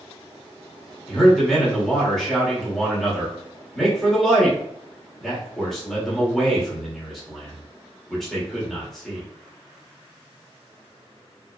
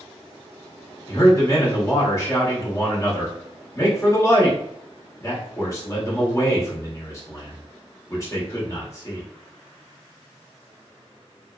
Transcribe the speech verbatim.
He heard the men in the water shouting to one another, "Make for the light!" That course led them away from the nearest land, which they could not see.